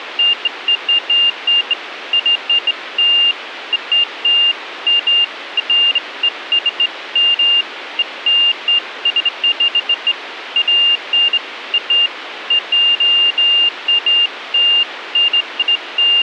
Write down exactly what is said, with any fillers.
(no speech)